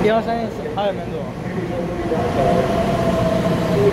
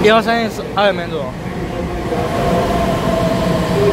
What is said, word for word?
一号三二二门左。